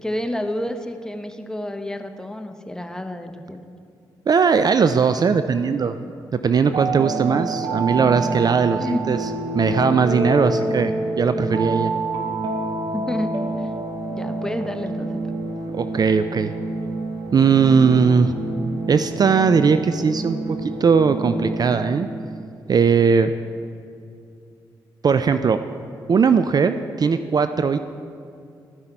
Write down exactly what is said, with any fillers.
Quedé en la duda si es que en México había ratón o si era hada del ratón. Hay, hay los dos, ¿eh? Dependiendo. Dependiendo cuál te guste más. A mí la verdad es que la de los dientes me dejaba más dinero, así que yo la prefería a ella. Ya, puedes darle entonces tú. Ok, ok. Mm, esta diría que sí es un poquito complicada, ¿eh? Eh, por ejemplo, una mujer tiene cuatro